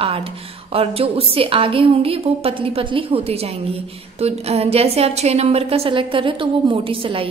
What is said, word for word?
आठ, और जो उससे आगे होंगी वो पतली पतली होती जाएंगी। तो जैसे आप छह नंबर का सेलेक्ट कर रहे हो तो वो मोटी सिलाई